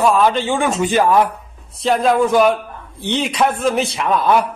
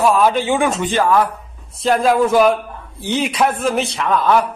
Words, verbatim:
啊，这邮政出去啊！现在我说一开始没签了啊。